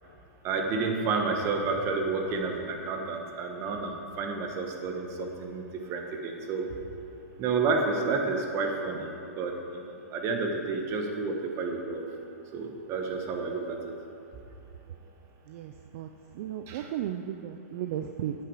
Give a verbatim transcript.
I didn't find myself actually working as an accountant, and now I'm finding myself studying something different again. So, no, life is life is quite funny, but you know, at the end of the day, just do whatever you love. So that's just how I look at it. Yes, but you know, working in real, real estate